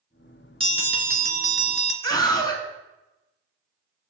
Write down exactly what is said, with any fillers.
(no speech)